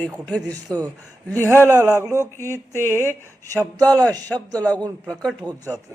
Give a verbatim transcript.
कुठे दिसतं. लिहायला लागलो की ते शब्दाला शब्द लागून प्रकट होत जातं.